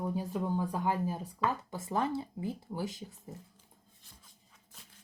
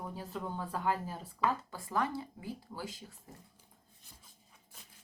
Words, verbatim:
Сьогодні зробимо загальний розклад послання від вищих сил.